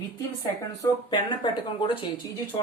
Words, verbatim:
With in seconds లో pen పెట్టడం కూడా చేయొచ్చు. ఇది